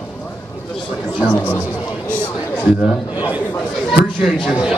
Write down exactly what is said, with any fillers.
Just like a gentleman. See that? Appreciate you.